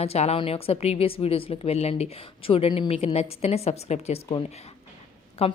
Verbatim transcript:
చాలా ఉన్నాయి. ఒకసారి ప్రీవియస్ వీడియోస్లోకి వెళ్ళండి, చూడండి. మీకు నచ్చితేనే సబ్స్క్రైబ్ చేసుకోండి.